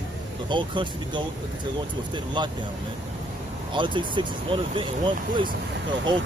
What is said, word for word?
the whole country to go to go into a state of lockdown, man. All it takes six is one event in one place for the whole